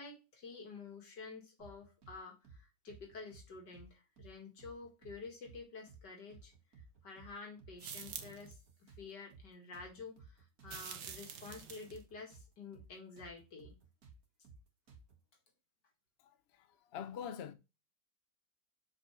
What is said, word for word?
Like three emotions of a typical student: Rancho, curiosity plus courage; Farhan, patience plus fear; and Raju, uh, responsibility plus in- anxiety. Of course,